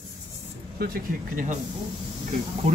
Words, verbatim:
솔직히 그냥 뭐 그 고른